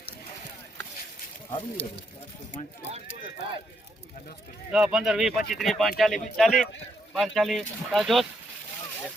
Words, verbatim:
દસ પંદર વીસ પચીસ ત્રીસ પાંચ ચાલીસ વીસ ચાલીસ બાર ચાલીસ જોત